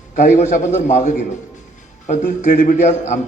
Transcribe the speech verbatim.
काही वर्ष आपण जर मागे गेलो पण तुझी क्रेडिबिलिटी आज